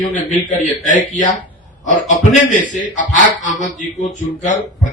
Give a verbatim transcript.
ने मिलकर ये तय किया और अपने में से अफाक अहमद जी को चुनकर